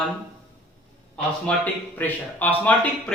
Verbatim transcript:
Osmotic pressure. Osmotic pressure